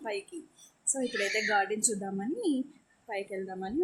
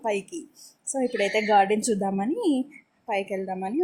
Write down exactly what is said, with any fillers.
పైకి. సో ఇప్పుడైతే గార్డెన్ చూద్దామని పైకి వెళ్దామని